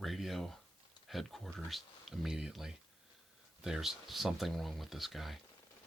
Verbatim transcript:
radio headquarters immediately. There's something wrong with this guy.